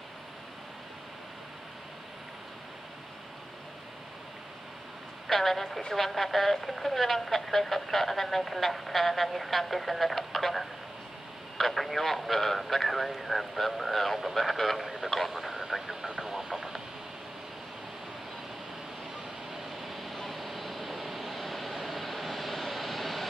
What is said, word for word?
Skyline two two one Papa, continue along taxiway Foxtrot and then make a left turn and your stand is in the top corner. Continue on the taxiway and then uh, on the left turn in the corner. Thank you, two two one Papa.